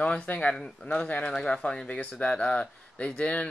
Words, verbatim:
The only thing I didn't, another thing I didn't like about Fallout New Vegas is that uh, they didn't